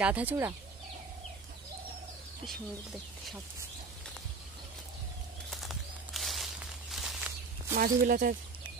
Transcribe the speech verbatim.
রাধাচূড়া কি সুন্দর দেখতে সব। মাধবীলতার